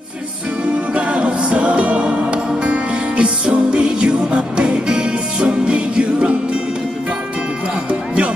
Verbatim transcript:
It's only you, my baby. It's only you.